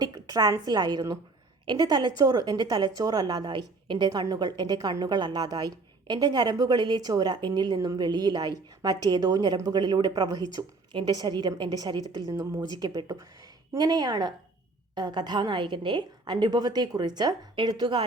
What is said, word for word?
ഹെപ്റ്റിക് ട്രാൻസിലായിരുന്നു. എൻ്റെ തലച്ചോറ് എൻ്റെ തലച്ചോറല്ലാതായി, എൻ്റെ കണ്ണുകൾ എൻ്റെ കണ്ണുകൾ അല്ലാതായി, എൻ്റെ ഞരമ്പുകളിലെ ചോര എന്നിൽ നിന്നും വെളിയിലായി മറ്റേതോ ഞരമ്പുകളിലൂടെ പ്രവഹിച്ചു, എൻ്റെ ശരീരം എൻ്റെ ശരീരത്തിൽ നിന്നും മോചിക്കപ്പെട്ടു. ഇങ്ങനെയാണ് കഥാനായകൻ്റെ അനുഭവത്തെക്കുറിച്ച് എഴുത്തുകാരൻ